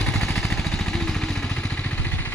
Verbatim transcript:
(no speech)